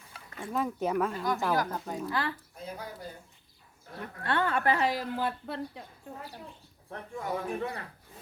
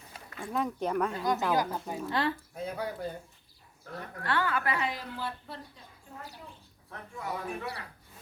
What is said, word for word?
กำลังเตรียมอาหารเจ้าครับพี่น้องอ๋อเอาไปให้หมวดเพิ่นจะ